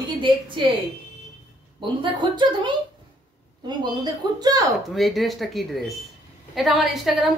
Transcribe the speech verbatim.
কি দেখছে বন্ধুদের খুঁজছো তুমি তুমি বন্ধুদের খুঁজছো তুমি এই ড্রেসটা কি ড্রেস এটা আমার ইনস্টাগ্রাম